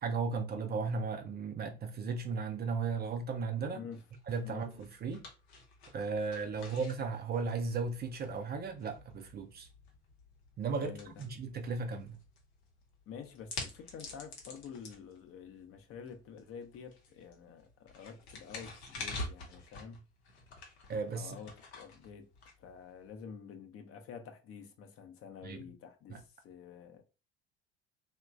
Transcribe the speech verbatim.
حاجة هو كان طالبها واحنا ما, ما اتنفذتش من عندنا وهي الغلطة من عندنا، مم. حاجة بتتعمل فور فري. آه لو هو مثلا هو اللي عايز يزود فيتشر او حاجة لا بفلوس، انما غير كده هتشيل التكلفة كاملة. ماشي، بس الفكرة انت عارف برضو المشاريع اللي بتبقى زي ديت يعني اوقات بتبقى اوت يعني فاهم. آه بس اوت ابديت، فلازم بيبقى فيها تحديث مثلا سنوي، أيوة. تحديث آه